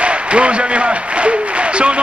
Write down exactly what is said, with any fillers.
Buon Gianni, sono